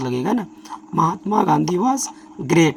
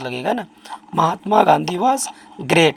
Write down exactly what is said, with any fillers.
लगेगा ना। Mahatma Gandhi was great.